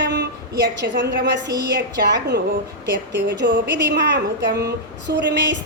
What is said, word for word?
यक्ष चंद्रमसी यक्षाग्नो त्यक्त्योजो विधिमामुकं सूर्यमे